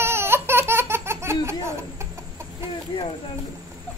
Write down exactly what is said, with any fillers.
Qué me pierdo, qué me pierdo,